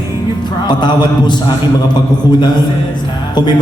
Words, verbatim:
Patawad po sa aking mga pagkukulang. Kung may